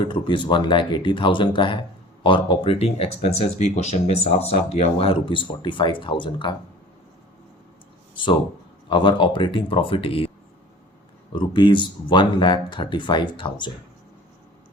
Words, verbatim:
Rupees one lakh eighty thousand का है और ऑपरेटिंग एक्सपेंसेस भी क्वेश्चन में साफ साफ दिया हुआ है रुपीज़ फोर्टी फाइव थाउजेंड का। So our operating profit is rupees one lakh thirty five thousand.